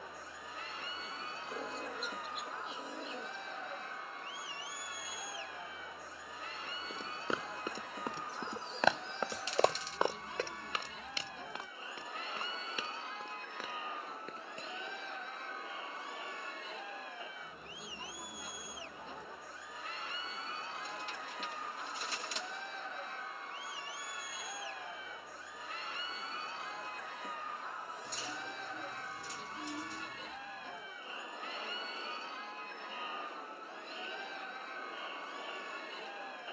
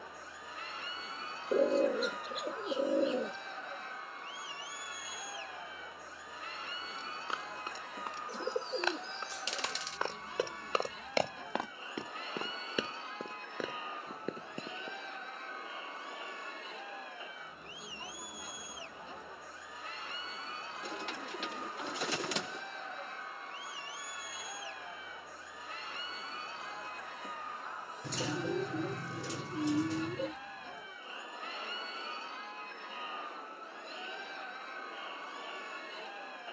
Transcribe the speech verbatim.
(no speech)